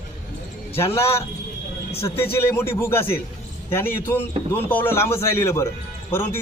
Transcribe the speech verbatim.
ज्यांना सत्तेची लई मोठी भूक असेल त्यांनी इथून दोन पावलं लांबच राहिलेलं बरं, परंतु